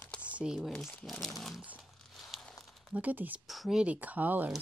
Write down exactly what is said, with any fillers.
Let's see, where's the other ones? Look at these pretty colors.